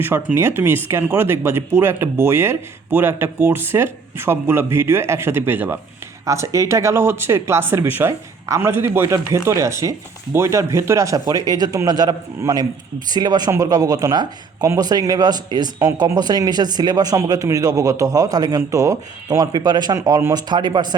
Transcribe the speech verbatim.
Shot নিয়ে তুমি scan করে দেখবা যে পুরো একটা বইয়ের পুরো একটা কোর্সের সবগুলো ভিডিও একসাথে পেয়ে যাবা। আচ্ছা, এইটা গেল হচ্ছে ক্লাসের বিষয়। আমরা যদি বইটার ভেতরে আসি, বইটার ভেতরে আসার পরে এই যে তোমরা যারা মানে সিলেবাস সম্পর্কে অবগত না, কম্পালসারি ইংলিশ কম্পালসারি ইংলিশের সিলেবাস সম্পর্কে তুমি যদি অবগত হও তাহলে কিন্তু তোমার প্রিপারেশান অলমোস্ট থার্টি পার্সেন্ট